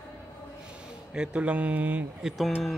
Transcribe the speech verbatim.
Ito lang itong